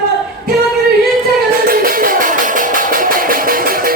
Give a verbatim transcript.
(no speech)